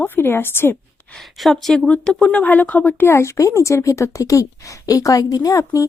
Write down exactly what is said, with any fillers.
ফিরে আসছে। সবচেয়ে গুরুত্বপূর্ণ ভালো খবরটি আসবে নিজের ভেতর থেকেই। এই কয়েকদিনে আপনি